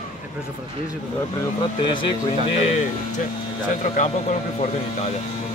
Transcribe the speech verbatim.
Hai preso Frattesi? Ho preso Frattesi, quindi cioè, centrocampo è quello più forte in Italia.